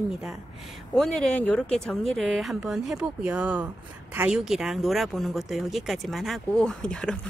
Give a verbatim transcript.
입니다. 오늘은 이렇게 정리를 한번 해보고요. 다육이랑 놀아보는 것도 여기까지만 하고 여러분